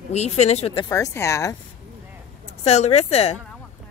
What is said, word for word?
We finished with the first half. So Larissa,